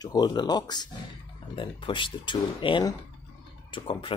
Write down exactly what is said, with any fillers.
to hold the locks, and then push the tool in to compress